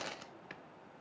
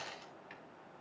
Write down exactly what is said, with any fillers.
(no speech)